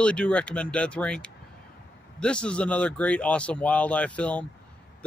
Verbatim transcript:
really do recommend Death Rink. This is another great, awesome wildlife film.